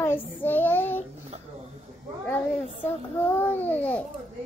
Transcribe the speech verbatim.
I see it. That is so cool.